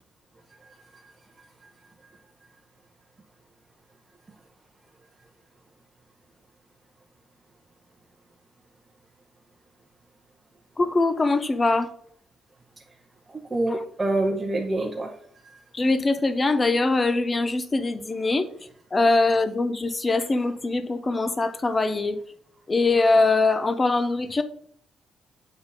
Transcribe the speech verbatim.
Coucou, comment tu vas? Coucou, euh, je vais bien et toi? Je vais très très bien. D'ailleurs, euh, je viens juste de dîner, Euh, donc je suis assez motivée pour commencer à travailler. Et euh, en parlant de nourriture,